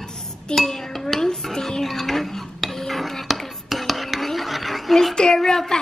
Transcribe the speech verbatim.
Steering, steering, be like a steering. You steer real fast.